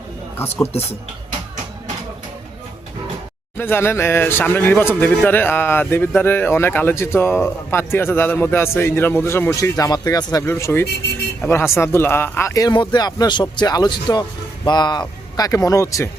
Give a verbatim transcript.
কাজ করতেছে। আপনি জানেন সামনে নির্বাচন দেবিদ্বারে, দেবিদ্বারে অনেক আলোচিত প্রার্থী আছে, যাদের মধ্যে আছে ইঞ্জিনিয়ার মধুসর মুর্শিদ, জামাত থেকে আছে সাইফুল শহীদ, এবার হাসান আব্দুল্লাহ। এর মধ্যে আপনার সবচেয়ে আলোচিত বা কাকে মনে হচ্ছে?